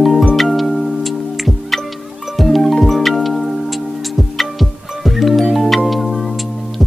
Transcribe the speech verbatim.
(no speech)